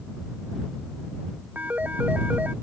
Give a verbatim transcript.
(no speech)